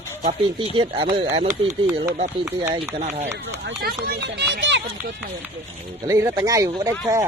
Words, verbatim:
và pin ti tiết à mơ à mơ ti ti lột ba pin ti anh cho nó thôi cái ly rất là ngay của đây xe